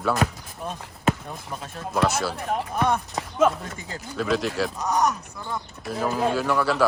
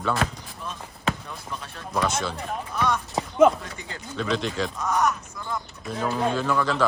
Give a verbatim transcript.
lang. Oh, bakasyon. Bakasyon. Ah, libre ticket. Libre ticket. Ah, sarap. Yun yung, yun yung kaganda.